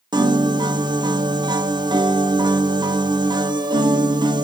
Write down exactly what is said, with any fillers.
(no speech)